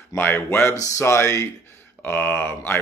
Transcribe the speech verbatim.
my website. Um, I